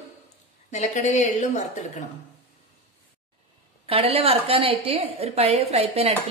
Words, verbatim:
നിലക്കടല എള്ളും വറുത്തെടുക്കണം. കടല വറുക്കാനായിട്ട് ഒരു പഴയ ഫ്രൈ പാൻ അടുപ്പിൽ